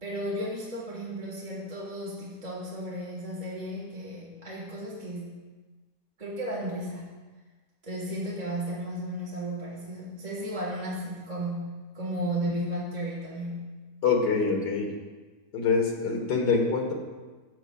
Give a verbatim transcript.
Pero yo he visto, por ejemplo, ciertos TikToks sobre esa serie que hay cosas que creo que dan risa. Entonces siento que va a ser más o menos algo parecido. O sea, es igual una sitcom como The Big Bang Theory también. Ok, ok. Entonces, eh, tendré en cuenta.